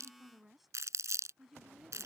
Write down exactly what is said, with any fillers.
for the rest. Would you believe it?